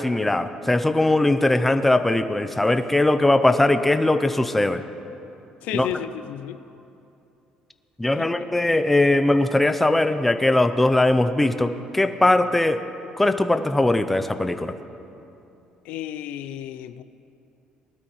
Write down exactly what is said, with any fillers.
similar. O sea, eso es como lo interesante de la película, el saber qué es lo que va a pasar y qué es lo que sucede. Sí, ¿no? sí, sí, sí, sí. Yo realmente eh, me gustaría saber, ya que los dos la hemos visto, ¿qué parte, cuál es tu parte favorita de esa película? Eh,